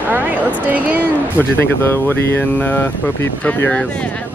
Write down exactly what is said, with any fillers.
All right, let's dig in. What'd you think of the Woody and uh, Bo Peep topiaries?